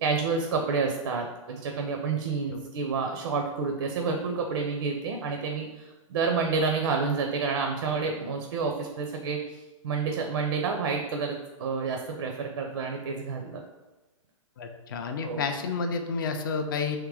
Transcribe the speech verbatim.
Casuals कपडे असतात, ज्याच्याखाली आपण जीन्स किंवा शॉर्ट कुर्ते असे भरपूर कपडे मी घेते आणि ते मी दर मंडेला मी घालून जाते. कारण आमच्याकडे मोस्टली ऑफिसमध्ये सगळे मंडेच्या मंडेला व्हाईट कलर अ, जास्त प्रिफर करतात आणि तेच घालतात. अच्छा आणि हो. फॅशनमध्ये तुम्ही असं काही